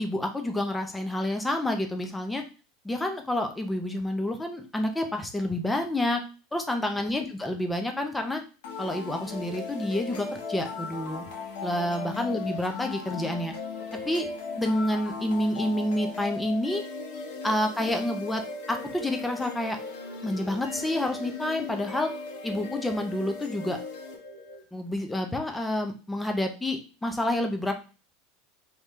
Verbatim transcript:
ibu aku juga ngerasain hal yang sama gitu. Misalnya, dia kan kalau ibu-ibu zaman dulu kan anaknya pasti lebih banyak, terus tantangannya juga lebih banyak kan karena kalau ibu aku sendiri tuh dia juga kerja tuh dulu, eee, bahkan lebih berat lagi kerjaannya. Tapi dengan iming-iming me time ini, eee, kayak ngebuat aku tuh jadi kerasa kayak, manja banget sih harus me time, padahal ibuku zaman dulu tuh juga ngubi apa, eee, menghadapi masalah yang lebih berat